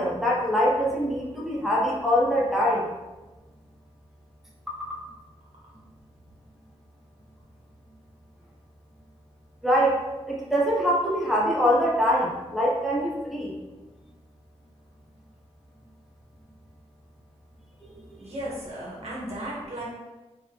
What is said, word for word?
that life doesn't need to be heavy all the time. Right? It doesn't have to be heavy all the time. Life can be free. Yes, uh, and that like